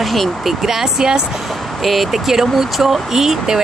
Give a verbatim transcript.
gente. Gracias, eh, te quiero mucho y de verdad.